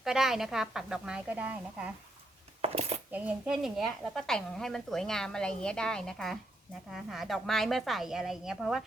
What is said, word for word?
ก็ได้นะคะปักดอกไม้ก็ได้นะคะอย่างอย่างเช่นอย่างเงี้ยแล้วก็แต่งให้มันสวยงามอะไรเงี้ยได้นะคะนะคะหาดอกไม้เมื่อใส่อะไรเงี้ยเพราะว่า